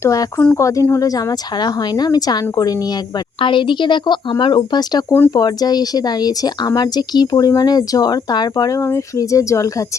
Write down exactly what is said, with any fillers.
তো এখন কদিন হলো জামা ছাড়া হয় না, আমি চান করে নিই একবার। আর এদিকে দেখো আমার অভ্যাসটা কোন পর্যায়ে এসে দাঁড়িয়েছে। আমার যে কি পরিমাণে জ্বর, তারপরেও আমি ফ্রিজের জল খাচ্ছি।